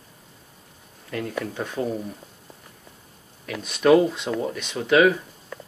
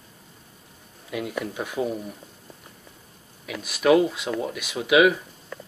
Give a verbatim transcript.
then you can perform install. So what this will do